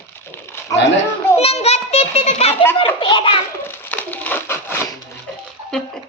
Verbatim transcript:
ನಂಗೆ ಗೊತ್ತಿತ್ತು